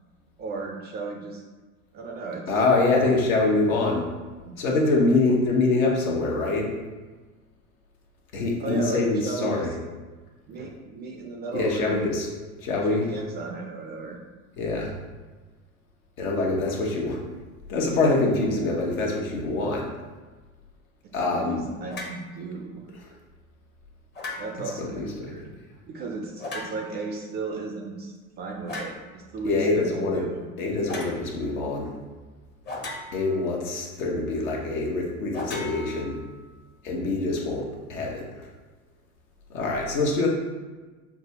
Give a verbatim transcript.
or shall we just I don't know, it's Oh, yeah, I think shall we move on? So I think they're meeting they're meeting up somewhere, right? He Oh, yeah, he's like, saying he's shall we sorry. just meet meet in the middle, Yeah, shall we like, just shall shake we? hands on it or whatever. Yeah. And I'm like, if that's what you want. That's the part that confuses me. I'm like, if that's what you want. It's the least Um I can do. That's It's the also least I could because it's it's like yeah, he still isn't fine with it. It's the do. Yeah, least he I doesn't can want do. to he doesn't want to just move on. A wants there to be like a re- reconciliation and B just won't have it. All right, so let's do it.